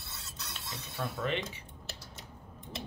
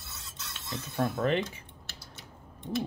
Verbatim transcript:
Hit the front brake. Ooh.